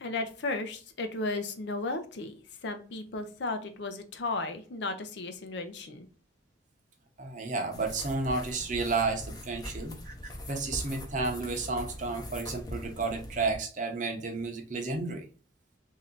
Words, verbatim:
And at first, it was novelty. Some people thought it was a toy, not a serious invention. Uh, yeah, but some artists realized the potential. Bessie Smith and Louis Armstrong, for example, recorded tracks that made their music legendary.